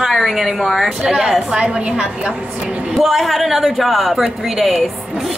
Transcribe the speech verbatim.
hiring anymore, I guess. Applied when you had the opportunity. Well, I had another job for three days.